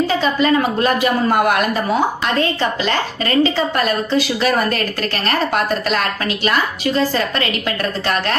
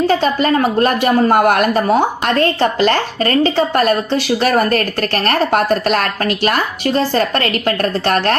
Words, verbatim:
இந்த கப்ல நம்ம குலாப் ஜாமுன் மாவு அளந்தமோ அதே கப்ல ரெண்டு கப் அளவுக்கு சுகர் வந்து எடுத்திருக்கேங்க. அதை பாத்திரத்துல ஆட் பண்ணிக்கலாம் சுகர் சிரப்பை ரெடி பண்றதுக்காக.